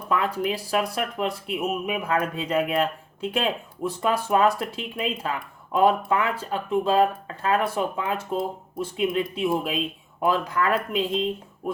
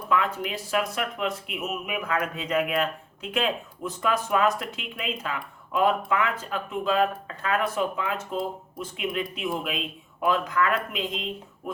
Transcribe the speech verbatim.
पाँच में सड़सठ वर्ष की उम्र में भारत भेजा गया। ठीक है, उसका स्वास्थ्य ठीक नहीं था और पाँच अक्टूबर अठारह सौ पाँच को उसकी मृत्यु हो गई और भारत में ही